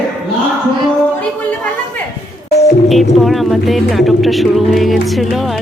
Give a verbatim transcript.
এরপর আমাদের নাটকটা শুরু হয়ে গেছিল। আর